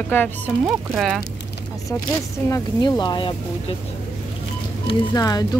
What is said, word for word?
Такая вся мокрая, а соответственно гнилая будет. Не знаю, думаю.